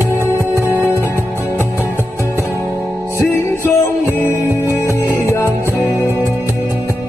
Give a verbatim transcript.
心中一样情。